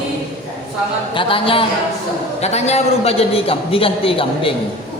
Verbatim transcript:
Katanya katanya berubah jadi diganti kambing.